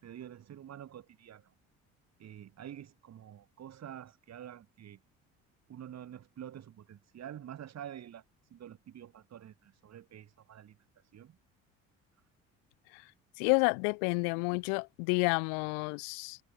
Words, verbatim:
pero digo, del ser humano cotidiano. Eh, hay como cosas que hagan que uno no, no explote su potencial, más allá de la- siendo los típicos factores del sobrepeso, mala alimentación. Sí, o sea, depende mucho, digamos.